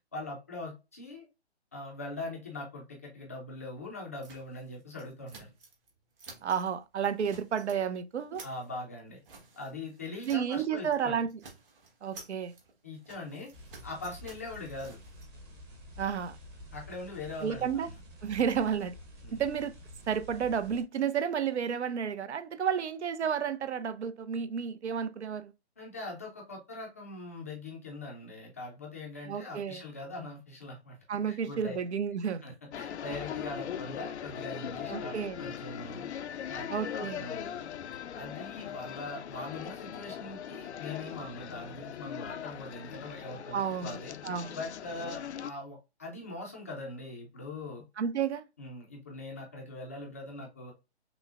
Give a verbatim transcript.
వాళ్ళప్పుడే వచ్చి ఆహ్, వెళ్ళడానికి నాకు టికెట్‌కి డబ్బులు లేవు. నాకు డబ్బులివ్వండి అని జెప్పేసి అడుగుతూ ఉంటారు. ఆహో! అలాంటియి ఎదురుపడ్డాయా మీకు? ఆ! బాగా అండి. అది ఇది తెలియక ఏం ఫస్ట్‌లో చేసేవారు ఇచ్చేవాడిని. అలాంటి ఓకే. ఇచ్చేవాడిని. ఆ పర్సన్ ఎళ్ళేవాడు గాదు. ఆహా! అక్కడే ఉండి వేరే వాళ్ళనడిగేవాడు. వెళ్ళకుండా వేరే వాళ్ళని హ్మ్. అంటే మీరు సరిపడ్డ డబ్బులిచ్చినా సరే మళ్ళీ వేరే వాడిని అడిగారు. ఇంతకి వాళ్ళు ఏం చేసేవారంటారు ఆ డబ్బులతో? మీ మీరేమనుకునేవారు? అంటే అదొక కొత్త రకం బెగ్గింగ్ కిందండి. కాకపోతే ఏంటంటే ఓకే. అఫీషియల్ కాదు అన్‌అఫీషియల్ అనమాట. ఇప్పుడు అన్‌అఫిషియల్ డై బెగ్గింగ్. డైరెక్ట్‌గా అడగకుండా కొద్దిగా ఇంగ్లీష్‌లో ఓకే. కొంచెం మాట్లాడుతూ ఓకే. అన్నారు. అది వాళ్ళ వాళ్ళున్న సిట్యుయేషన్‌కి నేనేమి అనలేదు. దాని గురించి మనం మాట్లాడకూడదు. ఎందుకంటే ఎవరి పరిస్థితి అవును. వాళ్ళది. అవును. బట్ ఆహ్, ఒ అది మోసం కదండీ! ఇప్పుడు అంతేగా! హ్మ్. ఇప్పుడు నేనక్కడికి వెళ్ళాలి బ్రదర్ నాకు